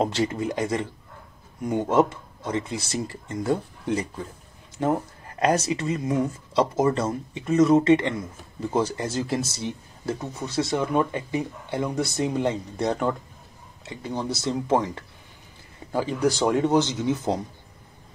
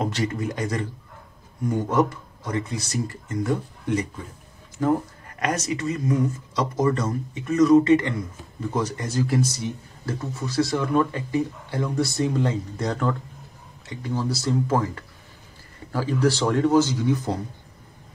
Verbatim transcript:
object will either move up or it will sink in the liquid. Now as it will move up or down, it will rotate and move, because as you can see, the two forces are not acting along the same line, they are not acting on the same point. Now if the solid was uniform,